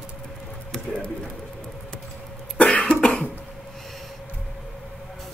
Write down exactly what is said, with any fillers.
Just kidding, I beat him first.